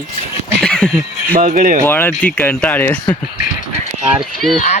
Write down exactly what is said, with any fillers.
બગડ્યો વળથી કંટાળ્યો